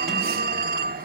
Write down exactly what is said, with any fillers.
(no speech)